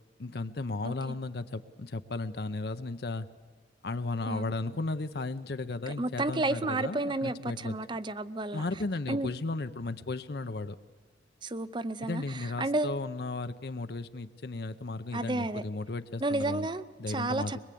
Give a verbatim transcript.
ఇంకంతే మామూలు ఓకే. ఆనందం కాదు చెప్ చెప్పాలంటే. ఆ నిరాశ నుంచి ఆహ్, ఆడు మన హ్మ్. వాడనుకున్నది సాధించాడు కదా! ఓకే. ఇంక మొత్తానికి లైఫ్ చేతనంటున్నాడు కదా! మారిపోయిందని మంచి చెప్పొచ్చనమాట మెట్లొచ్చాయి. ఆ జాబ్ వల్ల. మారిపోయిందండి. ఓ అండ్ పొజిషన్‌లో ఉన్నాడు. ఇప్పుడు మంచి పొజిషన్‌లో ఉన్నాడు వాడు. సూపర్ నిజంగా. ఇదండి అండ్ నిరాశతో ఉన్న వారికి మోటివేషన్ ఇచ్చే నేనైతే మార్గం అదే. ఇదండి. అదే. కొద్దిగా మోటివేట్ నువ్వు చేస్తుండాలి నిజంగా వాళ్ళని ధైర్యంతో చాలా చక్ మాట్లాడి.